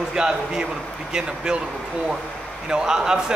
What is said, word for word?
Those guys will be able to begin to build a rapport. You know, I, I've said